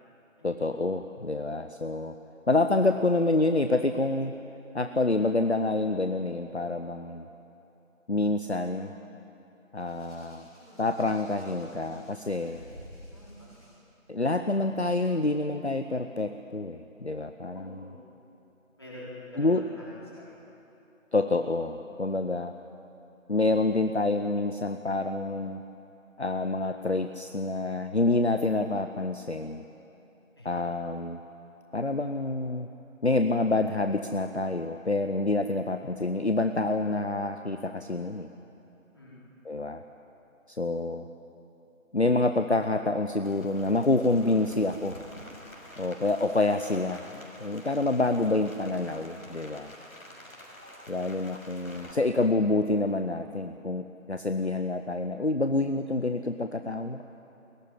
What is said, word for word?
Totoo, 'di ba? So, matatanggap ko naman yun, eh, pati kung actually maganda nga yung gano'n, eh, yung para bang minsan, ah, paprangkahin ka kasi lahat naman tayo hindi naman tayo perpekto, eh, 'di ba? Parang gu totoo. Kumbaga, meron din tayong minsan parang, ah, mga traits na hindi natin napapansin. Um, para bang may mga bad habits nga tayo pero hindi natin napapansin, yung ibang taong nakakakita kasi nun, eh, 'di ba? So, may mga pagkakataon siguro na makukumbinsi ako o kaya o kaya sila, hmm, para mabago ba yung pananaw, 'di ba? Lalo na kung sa ikabubuti naman natin kung sasabihan nga tayo na, "Uy, baguhin mo 'tong ganitong pagkatao mo."